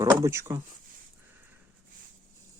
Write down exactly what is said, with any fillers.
коробочка.